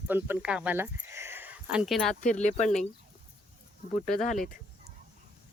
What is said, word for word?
पण पण कामाला. आणखीन आत फिरले पण नाही, बुटं झालेत.